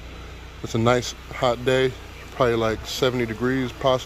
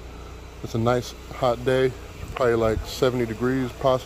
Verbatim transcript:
It's a nice hot day, probably like seventy degrees possibly.